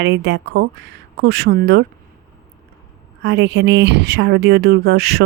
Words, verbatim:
আর এই দেখো খুব সুন্দর। আর এখানে শারদীয় দুর্গোৎসব